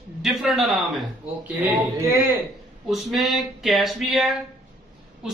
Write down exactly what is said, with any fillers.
Different नाम है। Okay okay, उसमें कैश भी है,